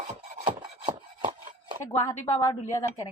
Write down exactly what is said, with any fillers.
সেই গুৱাহাটীৰ পৰা বাৰু দুলীয়াজান কেনেকৈ